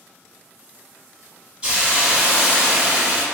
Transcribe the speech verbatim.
(no speech)